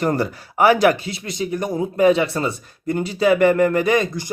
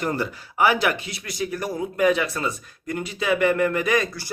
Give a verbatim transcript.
çıktığındır. Ancak hiçbir şekilde unutmayacaksınız. birinci T B M M'de güçlü